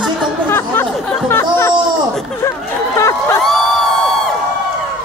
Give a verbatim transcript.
ชื่อน้องเป็นใครถูกต้อง